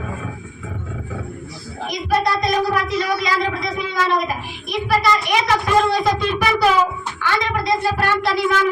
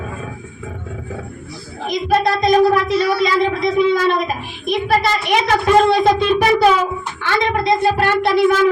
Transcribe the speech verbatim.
इस प्रकार तेलुगु भाषी लोगों के लिए आंध्र प्रदेश में निर्माण हो गया था। इस प्रकार एक अक्टूबर उन्नीस सौ तिरपन को आंध्र प्रदेश में प्रांत का निर्माण